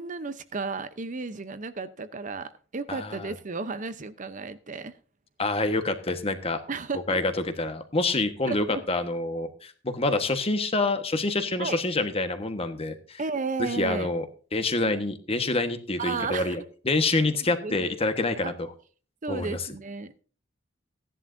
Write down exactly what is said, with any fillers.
んなのしかイメージがなかったから、よかったであす。お話伺えて。あ、あ、良かったです。なんか、誤解が解けたら。もし今度よかったら、あの、僕まだ初心者初心者中の初はい。心者みたいなもんなんで、えええぜひあえええ。の、練習台に練習台にっていうと言いああ、方悪いや、練習に付き合っそうです。ていただけないかなとそうです思います。ね。